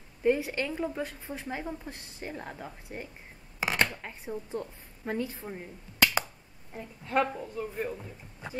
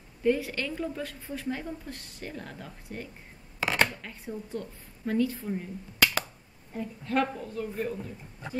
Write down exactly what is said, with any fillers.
Deze inktlop blush heb volgens mij van Priscilla, dacht ik. Dat is echt heel tof. Maar niet voor nu. En ik heb al zoveel nu. Het